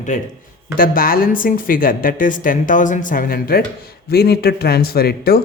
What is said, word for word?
hundred. The balancing figure, that is ten thousand seven hundred, we need to transfer it to